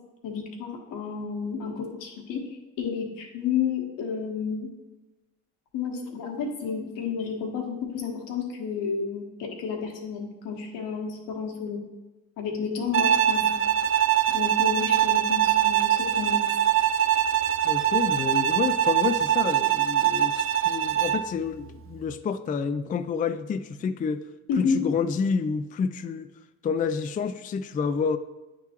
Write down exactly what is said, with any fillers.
la victoire un un court circuit et les plus, hem, comment dire? Bah, en fait, c'est une c'est une récompense beaucoup plus importante que que que la personnelle, quand tu fais un sport en solo. Avec le temps, moi, je pense ça. Donc heu, oui, je te rejoins sur ce point-là. OK, beh, ouais, enfin, ouais, c'est ça, heu, ce qui en fait, c'est le sport, tu as une temporalité. Tu fais que plus Mmh tu mh. grandis ou plus tu ton âge y change, tu sais, tu vas avoir